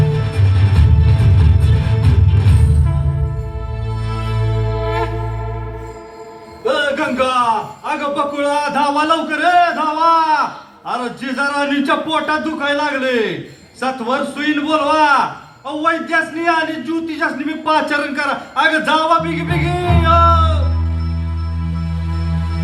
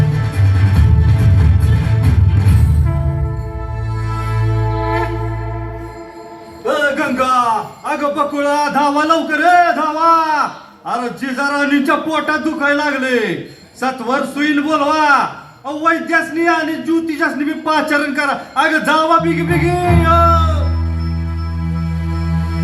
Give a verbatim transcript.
गंगा, अगं बकुळा, धावा लवकर, धावा. अरे जिजाराणीच्या पोटात दुखायला लागले. सत्वर सुईन बोलवा, वैद्यासनी आणि ज्योतिषासनी मी पाचारण करा. अगं जावा बिगी बिगी.